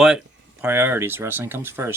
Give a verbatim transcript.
But priorities, wrestling comes first.